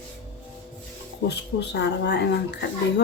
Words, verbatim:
kuskus aan rabaa inaan ka dhigo.